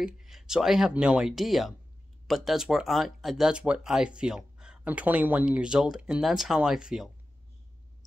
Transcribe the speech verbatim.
So I have no idea, but that's where I that's what I feel. I'm twenty-one years old, and that's how I feel.